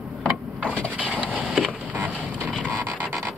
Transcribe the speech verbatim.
(no speech)